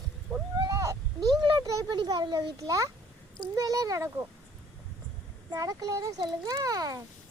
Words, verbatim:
உண்மையிலே நீங்களும் ட்ரை பண்ணி பாருங்க வீட்டில், உண்மையிலே நடக்கும். நடக்கலைன்னு சொல்லுங்கள்.